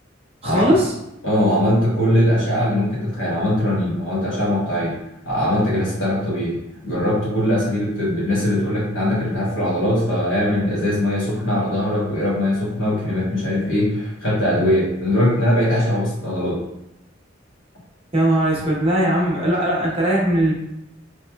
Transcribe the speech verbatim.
خلاص. اه، وعملت كل الأشعة اللي ممكن تتخيل، عملت رنين وعملت أشعة مقطعية، عملت جلسات علاج طبيعي، جربت كل أساليب الطب. الناس اللي بتقول لك أنت عندك التهاب في العضلات فاعمل إزاز مية سخنة على ظهرك وإقرب مية سخنة وكريمات مش عارف إيه، خدت أدوية لدرجة إن أنا بقيت عايش على وسط العضلات. يا نهار اسود، لا يا عم، لا لا، انت رايح من